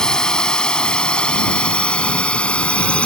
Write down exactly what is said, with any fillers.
(no speech)